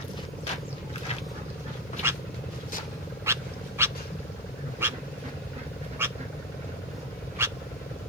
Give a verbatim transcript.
(no speech)